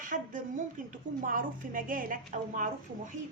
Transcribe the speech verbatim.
حد ممكن تكون معروف في مجالك او معروف في محيط